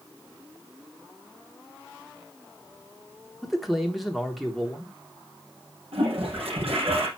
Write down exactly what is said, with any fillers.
But the claim is an arguable one.